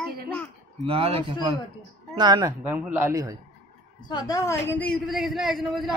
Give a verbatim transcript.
না রে না না গান লালি হয় সাদা হয় কিন্তু ইউটিউবে দেখেছিলাম একজন বলেছিল